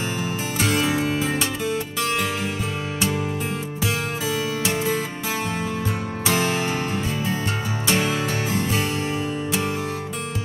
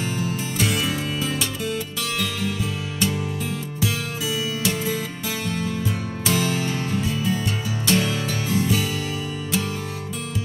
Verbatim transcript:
(no speech)